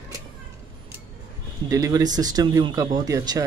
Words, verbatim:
Delivery system भी उनका बहुत ही अच्छा है।